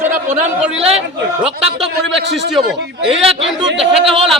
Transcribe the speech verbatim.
প্ৰদান কৰিলে ৰক্তাক্ত পৰিৱেশ সৃষ্টি হ'ব। এয়া কিন্তু তেখেতে হ'ল